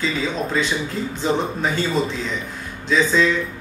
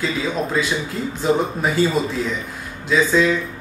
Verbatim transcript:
के लिए ऑपरेशन की ज़रूरत नहीं होती है। जैसे